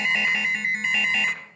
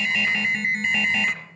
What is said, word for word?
(no speech)